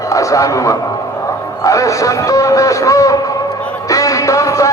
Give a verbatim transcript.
असं अनुमान. अरे संतोष देशमुख तीन टर्मचा